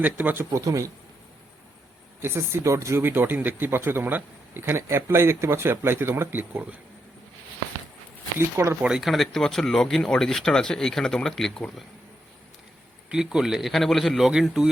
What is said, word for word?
দেখতে পাচ্ছ প্রথমেই SSC dot gov dot in দেখতেই পাচ্ছ তোমরা। এখানে অ্যাপ্লাই দেখতে পাচ্ছ, অ্যাপ্লাইতে তোমরা ক্লিক করবে। ক্লিক করার পরে এখানে দেখতে পাচ্ছ লগ ইন ও রেজিস্টার আছে, এইখানে তোমরা ক্লিক করবে। ক্লিক করলে এখানে বলেছে লগ ইন টু